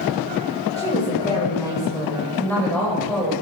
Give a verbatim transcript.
She was a very nice girl, not at all cold.